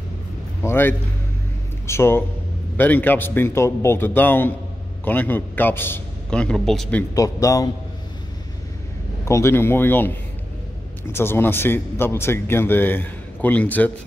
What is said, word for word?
All right, so bearing caps being bolted down, connector caps, connector bolts being torqued down. Continue moving on. Just wanna see, double check again the cooling jet.